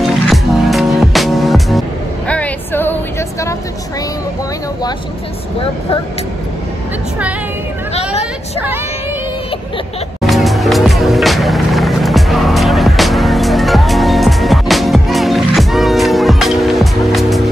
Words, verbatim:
Alright, so we just got off the train. We're going to Washington Square Park. The train! I'm on the train!